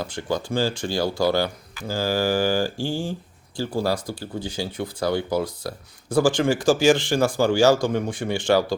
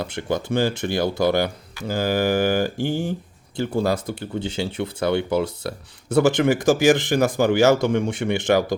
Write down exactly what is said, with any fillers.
na przykład my, czyli autore, i kilkunastu, kilkudziesięciu w całej Polsce. Zobaczymy, kto pierwszy nasmaruje auto. My musimy jeszcze auto